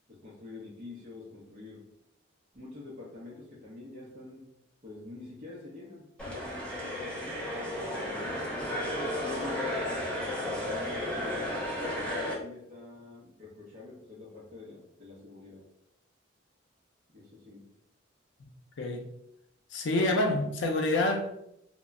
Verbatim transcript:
pues construir edificios, construir muchos departamentos que también ya están, pues ni siquiera se llenan. Está reprochable, pues es la parte de la, de la seguridad. Eso sí. Ok. Sí, bueno, seguridad